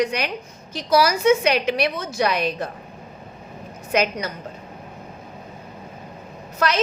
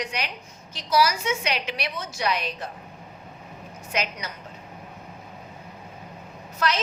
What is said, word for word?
present कि कौन से सेट में वो जाएगा, सेट नंबर फाइव